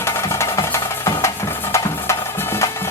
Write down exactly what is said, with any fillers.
(no speech)